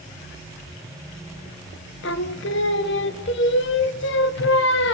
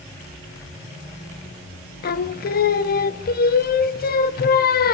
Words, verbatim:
I'm gonna be surprised.